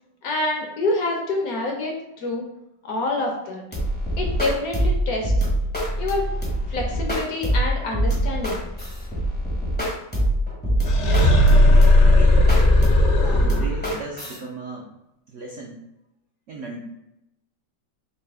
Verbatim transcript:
and you have to navigate through all of that. It definitely tests your flexibility and understanding. Yeah, bullying does become a lesson in